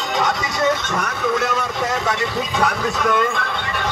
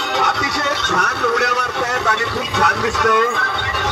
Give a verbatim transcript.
अतिशय छान उड्या मारतायत आणि खूप छान दिसतंय.